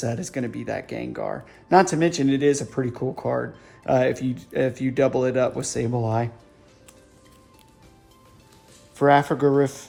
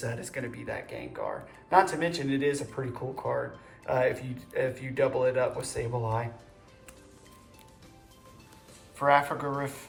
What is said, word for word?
That is going to be that Gengar. Not to mention, it is a pretty cool card uh, if you if you double it up with Sableye. For Farigiraf,